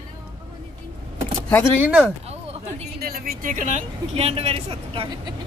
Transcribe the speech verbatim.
සතුටින් ඉන්නවද? ඔව්. සතුටින් ඉඳලා වෙච්ච එක නම් කියන්න බැරි සතුටක්.